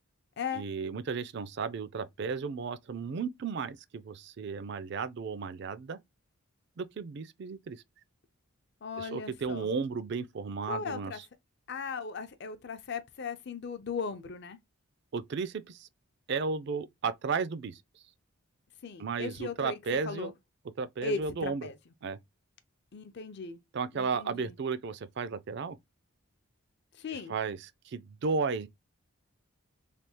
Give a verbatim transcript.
É. E muita gente não sabe, o trapézio mostra muito mais que você é malhado ou malhada, do que bíceps e tríceps. Pessoa Olha que tem um só. ombro bem Qual é formado o nas trace ah, o a é o tríceps é assim do do ombro, né? O tríceps é o do atrás do bíceps, Sim, mas esse o outro aí que você trapézio falou. o trapézio é o Esse do ombro, trapézio. é. Entendi, Então aquela entendi. abertura que você faz lateral que Sim. faz que dói